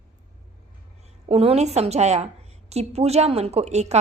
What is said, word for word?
उन्होंने समझाया कि पूजा मन को एकाग्र